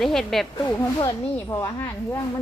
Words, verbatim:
จะเห็ดแบบตู้ของเพิ่นนี่เพราะว่าอาหารเครื่องมัน